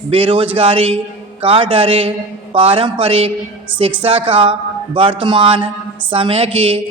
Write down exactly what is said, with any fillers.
बेरोजगारी का डरे पारंपरिक शिक्षा का वर्तमान समय की